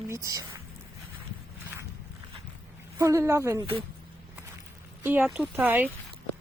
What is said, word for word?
Widzicie? Pole lawendy. I ja tutaj